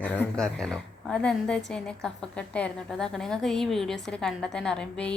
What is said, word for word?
ചിലവർക്ക് അറിയാലോ. അതെന്താ വെച്ചാൽ അതിന് കഫക്കെട്ടായിരുന്നു കേട്ടോ. അതൊക്കെ നിങ്ങൾക്ക് ഈ വീഡിയോസിൽ കണ്ടാൽ തന്നെ അറിയാം.